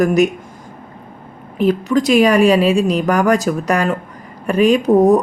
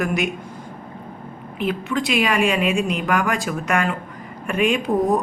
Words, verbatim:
ఉంటుంది. ఎప్పుడు చేయాలి అనేది నీ బాబా చెబుతాను. రేపు